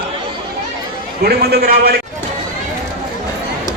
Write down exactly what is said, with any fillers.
గుడి ముందుకు రావాలి.